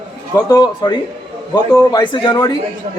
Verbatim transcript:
গত সরি গত বাইশে জানুয়ারি